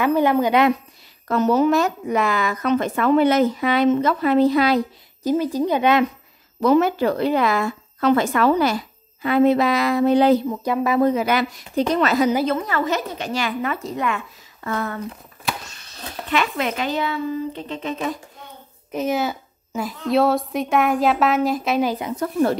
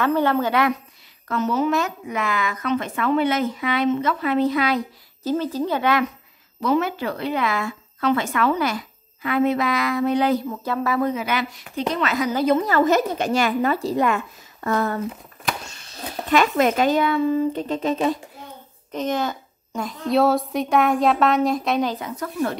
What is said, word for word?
tám mươi lăm gam. Còn bốn mét là không phẩy sáu mi-li, hai góc hai mươi hai, chín mươi chín gam. bốn mét rưỡi là không phẩy sáu nè, hai mươi ba mi-li, một trăm ba mươi gam. Thì cái ngoại hình nó giống nhau hết nha cả nhà, nó chỉ là uh, khác về cái um, cái cái cái cái cái uh, này Yoshita Japan nha. Cây này sản xuất nội địa